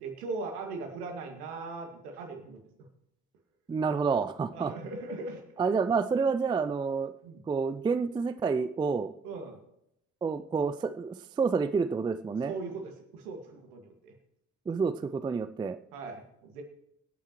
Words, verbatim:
で、今日は雨が降らないなーって言ったら雨が降るんですよ。なるほど。はあ、じゃあ、まあ、それはじゃあ、あの、い。うん。こう、現実世界を、うん。をこう、さ操作できるってことですもんね。そういうことです。嘘をつくことによって。嘘をつくことによって。はい。ぜ